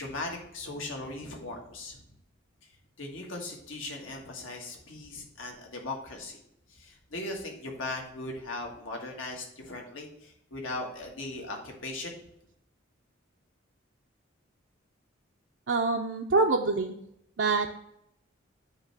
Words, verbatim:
dramatic social reforms. The new constitution emphasized peace and democracy. Do you think Japan would have modernized differently without the occupation? Um, probably, but